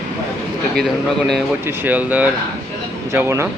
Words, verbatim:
তো কি ধরনের কোনো করছি শিয়ালদার যাব না।